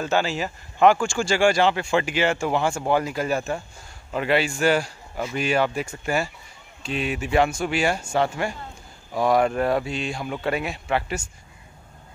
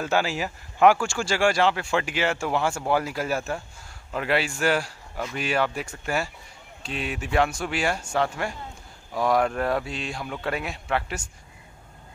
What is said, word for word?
चलता नहीं है। हाँ कुछ कुछ जगह जहाँ पे फट गया तो वहाँ से बॉल निकल जाता है। और गाइज़ अभी आप देख सकते हैं कि दिव्यांशु भी है साथ में और अभी हम लोग करेंगे प्रैक्टिस।